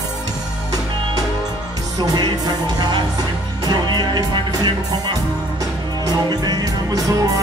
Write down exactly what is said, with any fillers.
So we ain't talking about it. Yo, the eye find the fame come up. No, me then I was so